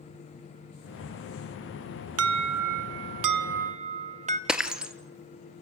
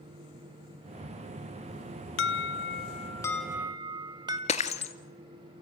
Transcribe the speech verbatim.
(no speech)